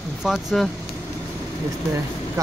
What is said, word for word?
În față este